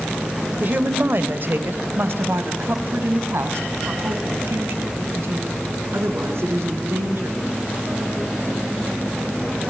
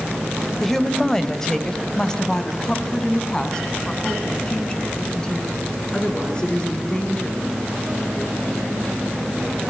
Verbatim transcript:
The human mind, I take it, must have either prospered in the past or hope in the future, otherwise it is in danger.